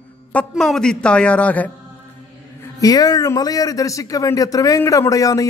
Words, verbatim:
பத்மாவதி தாயாராக ஏழு மலையேறி தரிசிக்க வேண்டிய திருவேங்கடமுடையானை